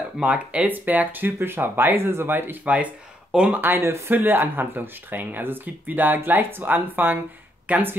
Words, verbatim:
Mark Ellsberg typischerweise, soweit ich weiß, um eine Fülle an Handlungssträngen. Also es gibt wieder gleich zu Anfang ganz viel